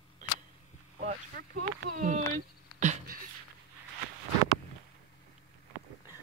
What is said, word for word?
Watch for poo-poos.